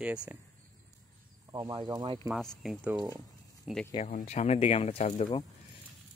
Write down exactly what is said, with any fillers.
ঠিক আছে। অমায়িক অমায়িক মাছ, কিন্তু দেখি এখন সামনের দিকে আমরা চাষ দেবো।